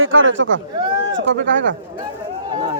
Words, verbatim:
काढ चुका चुका बी काय का